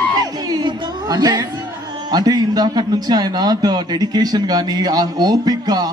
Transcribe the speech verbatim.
అంటే అంటే ఇందాకటి నుంచి ఆయన డెడికేషన్ గానీ ఆ ఓపిక్ గా